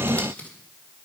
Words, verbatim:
(no speech)